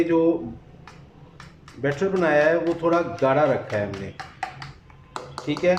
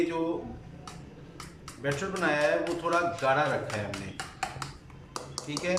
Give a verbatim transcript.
जो बैटर बनाया है वो थोड़ा गाढ़ा रखा है हमने, ठीक है।